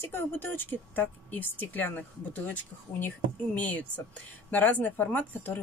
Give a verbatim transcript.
пластиковые бутылочки, так и в стеклянных бутылочках у них имеются на разный формат, который